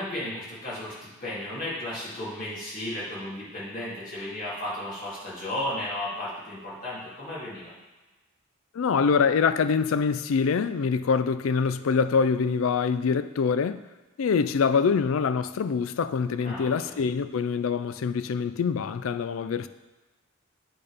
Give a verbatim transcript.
avviene in questo caso lo stipendio? Non è il classico mensile come un dipendente, cioè veniva fatto una sua stagione o a partita importante, come avveniva? No, allora era a cadenza mensile, mi ricordo che nello spogliatoio veniva il direttore e ci dava ad ognuno la nostra busta contenente Ah, ok. l'assegno, poi noi andavamo semplicemente in banca, andavamo a versare